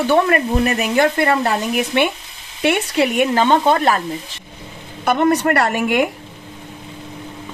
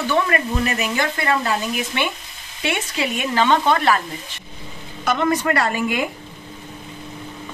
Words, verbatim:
दो मिनट भूनने देंगे और फिर हम डालेंगे इसमें टेस्ट के लिए नमक और लाल मिर्च। अब हम इसमें डालेंगे